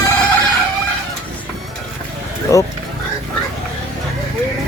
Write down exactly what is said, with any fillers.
Oop.